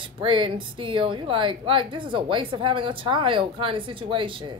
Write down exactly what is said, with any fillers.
spreading still. You're like, like this is a waste of having a child kind of situation.